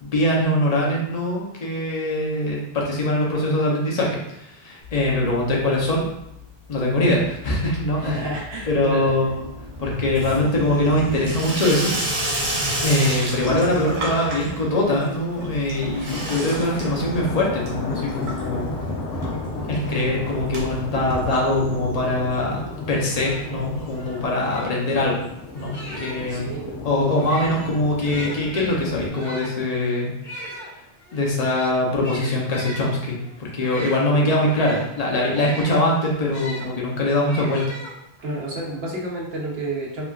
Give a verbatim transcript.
vías neuronales, ¿no?, que participan en los procesos de aprendizaje. Eh, me pregunté cuáles son, no tengo ni idea, ¿no? Pero porque realmente como que no me interesa mucho eso. Eh, pero igual es una pregunta bien cotota, ¿no? Eh, y creo que es una afirmación bien fuerte, ¿no? Así como el creer como que uno está dado como para per se, ¿no? Como para aprender algo, ¿no? Que, o, o más o menos como que, que, ¿qué es lo que sabéis como de ese, de esa proposición que hace Chomsky? Porque igual no me queda muy clara, la, la, la he escuchado antes, pero como que nunca le he dado mucha vuelta. O sea, básicamente lo que Chomsky